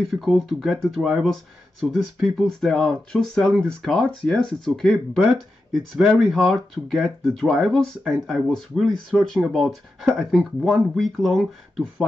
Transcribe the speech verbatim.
difficult to get the drivers. So these people, they are just selling these cards. Yes, it's okay, but it's very hard to get the drivers, and I was really searching about I think one week long to find